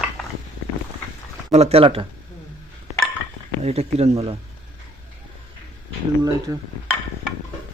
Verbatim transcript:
মালা তেলাটা এটা কিরণ মালা কিরণ মালা এটা